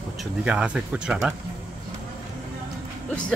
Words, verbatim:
고추 네가 아세이 고추 알아?